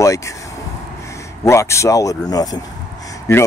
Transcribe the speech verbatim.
like rock solid or nothing. You know,